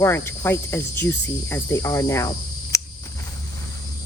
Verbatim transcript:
weren't quite as juicy as they are now.